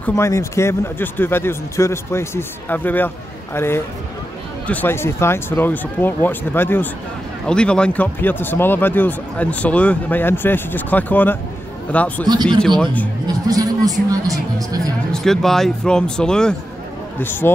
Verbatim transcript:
My name's Kevin. I just do videos in tourist places everywhere. I uh, just like to say thanks for all your support watching the videos. I'll leave a link up here to some other videos in Salou that might interest you. Just click on it. They're absolutely free to watch. It's goodbye from Salou, the slaughter.